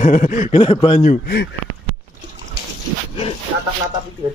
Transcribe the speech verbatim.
Kena banyu. Natap-natap itu ya.